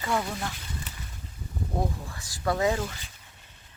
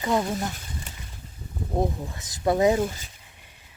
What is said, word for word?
яка вона. Ого, шпалеру